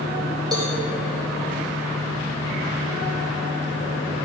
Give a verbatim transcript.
(no speech)